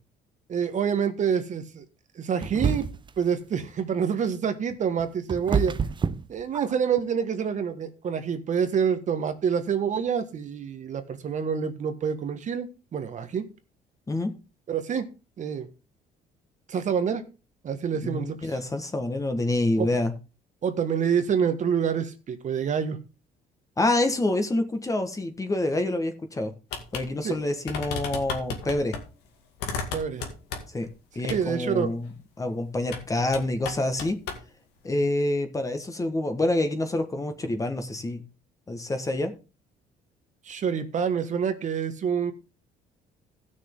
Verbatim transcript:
Eh, obviamente es, es, es ají, pues este, para nosotros es ají, tomate y cebolla. Eh, no necesariamente tiene que ser con, con ají, puede ser el tomate y la cebolla si la persona no, le, no puede comer chile, bueno, ají, Ujú. pero sí, eh, salsa bandera, así le decimos nosotros. Mira, salsa habanero no tenía O, idea. o también le dicen en otros lugares pico de gallo. Ah, eso, eso lo he escuchado, sí, pico de gallo lo había escuchado. Porque aquí nosotros le Sí, decimos pebre, chévere. sí, Sí, y es de hecho, como acompañar carne y cosas así. Eh, para eso se ocupa. Bueno, que aquí nosotros comemos choripán, no sé si se hace allá. choripán me suena que es un